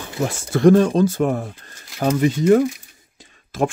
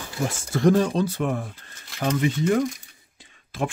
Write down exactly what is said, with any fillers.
was drin. Und zwar haben wir hier